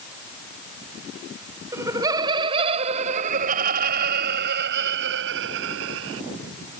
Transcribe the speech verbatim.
(no speech)